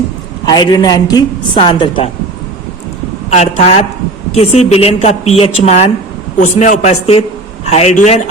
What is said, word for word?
hydrogen ion की सांद्रता, अर्थात किसी विलेन का पीएच मान उसमें उपस्थित हाइड्रोजन